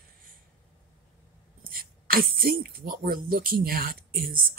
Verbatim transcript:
I think what we're looking at is